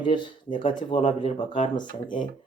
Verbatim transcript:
Negatif olabilir, bakar mısın? E,